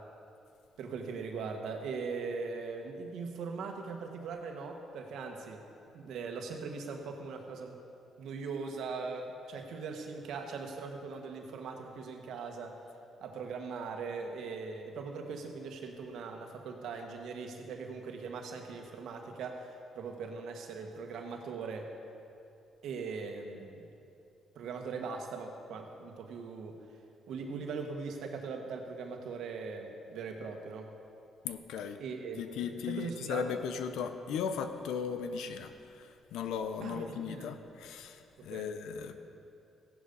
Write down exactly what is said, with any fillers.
per quel che mi riguarda. E informatica in particolare no, perché anzi eh, l'ho sempre vista un po' come una cosa noiosa, cioè chiudersi in casa, cioè lo storico no, dell'informatica chiuso in casa a programmare, e, e proprio per questo quindi ho scelto una, una facoltà ingegneristica che comunque richiamasse anche l'informatica, proprio per non essere il programmatore e programmatore basta, ma un po' più un livello un po' più distaccato dal, dal programmatore vero e proprio, no? Ok, e, ti, ti, ti, ti sarebbe piaciuto? Io ho fatto medicina, non l'ho, non l'ho finita. Eh,